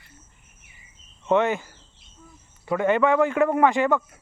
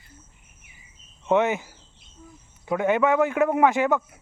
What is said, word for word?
होय थोडे हे बघ इकडे बघ मासे हे बघ